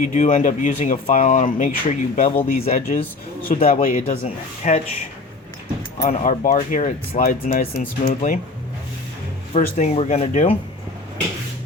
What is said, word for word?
you do end up using a file on them, make sure you bevel these edges so that way it doesn't catch on our bar here. It slides nice and smoothly. First thing we're going to do